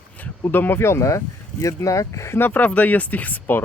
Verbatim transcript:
udomowione, jednak naprawdę jest ich sporo.